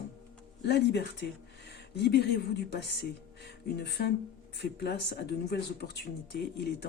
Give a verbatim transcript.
La liberté. Libérez-vous du passé. Une fin fait place à de nouvelles opportunités. Il est temps